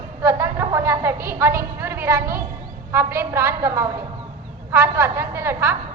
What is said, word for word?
स्वतंत्र होण्यासाठी अनेक शूरवीरांनी आपले प्राण गमावले. हा स्वातंत्र्य लढा